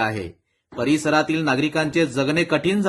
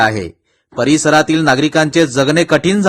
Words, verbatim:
आहे. परिसरातील नागरिकांचे जगणे कठीण